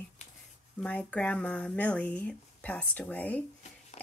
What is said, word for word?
my grandma Millie passed away,